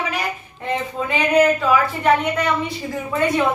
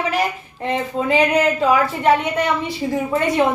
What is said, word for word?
মানে ফোনের টর্চ জ্বালিয়ে তাই আমি সিঁদুর পরেছি।